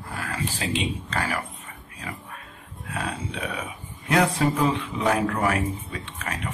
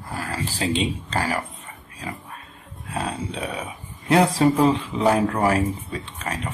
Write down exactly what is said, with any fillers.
I'm singing, kind of, you know, and uh, yeah, simple line drawing with kind of